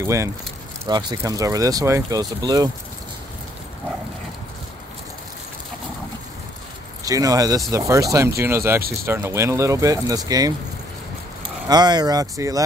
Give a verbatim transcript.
Win. Roxy comes over this way, goes to blue. Juno, this is the first time Juno's actually starting to win a little bit in this game. All right, Roxy.